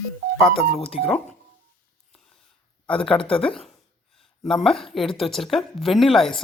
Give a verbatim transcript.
பாத்திரத்தில் ஊற்றிக்கிறோம். அதுக்கு அடுத்தது நம்ம எடுத்து வச்சுருக்க வெண்ணிலா எசன்ஸ்